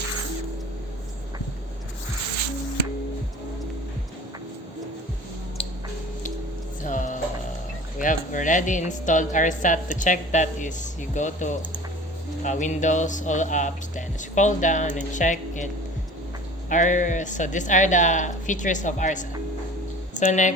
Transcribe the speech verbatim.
So we have already installed R S A T. To check that is you go to uh, Windows, all apps, then scroll down and check it. R so these are the features of R S A T. So next,